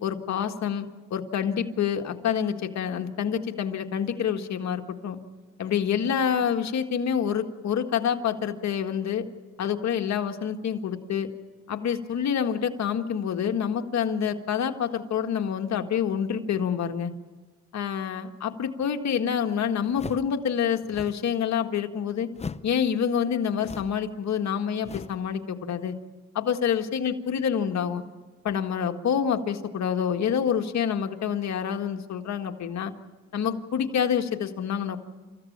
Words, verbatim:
ஒரு பாசம், ஒரு கண்டிப்பு, அக்கா தங்கச்சி க அந்த தங்கச்சி தம்பில கண்டிக்கிற விஷயமா இருக்கட்டும். அப்படி எல்லா விஷயத்தையுமே ஒரு ஒரு கதாபாத்திரத்தை வந்து அதுக்குள்ள எல்லா வசனத்தையும் குடுத்து, அப்படி சொல்லி நம்மகிட்ட காமிக்கும்போது, நமக்கு அந்த கதாபாத்திரத்தோட நம்ம வந்து அப்படியே ஒன்றி போயிருவோம் பாருங்க. ஆ அப்படி போயிட்டு என்ன ஆகும்னா, நம்ம குடும்பத்தில சில விஷயங்கள்லாம் அப்படி இருக்கும்போது, ஏன் இவங்க வந்து இந்த மாரி சமாளிக்கும்போது, நாம ஏன் அப்படி சமாளிக்கக்கூடாது? அப்போ சில விஷயங்கள் புரிதல் உண்டாகும். இப்ப நம்ம கோவமா பேசக்கூடாதோ, ஏதோ ஒரு விஷயம் நம்மகிட்ட வந்து யாராவது வந்து சொல்றாங்க அப்படின்னா, நமக்கு புடிக்காத விஷயத்த சொன்னாங்கன்னா